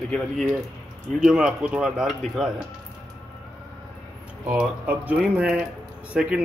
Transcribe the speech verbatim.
देखिए अभी ये वीडियो में आपको थोड़ा डार्क दिख रहा है। और अब जो ही मैं सेकंड